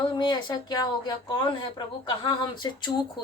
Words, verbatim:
में ऐसा क्या हो गया, कौन है प्रभु, कहाँ हमसे चूक हुई।